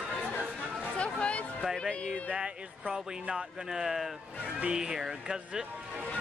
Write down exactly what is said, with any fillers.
So close. But I bet you that is probably not gonna be here because